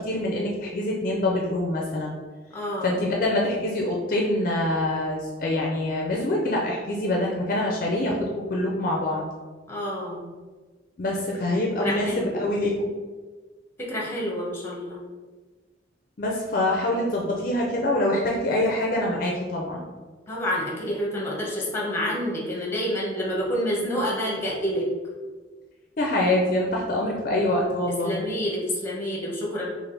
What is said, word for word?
كتير من إنِّك تحجزي اتنين double room مثلًا، فأنتِ آه. بدل ما تحجزي أوضتين س يعني مِزوِج، لأ احجزي بدل مكانها شاليه ياخدكم كلّكم مع بعض. آه. بس فهيبقى فكرة مناسب حلوة. أوي ليكم. فكرة حلوة إن شاء الله. بس، فحاولي تضبّطيها كده ولو احتجتِ أي حاجة أنا معاكِ طبعًا. طبعًا أكيد يا حبيبتي أنا ما أقدرش أستغنى عنِّك، أنا دايمًا لمّا باكون مزنوقة بالجأ إلِك. يا حياتي أنا تحت أمرِك في أي وقت والله. تسلمي لي، تسلمي لي وشكرًا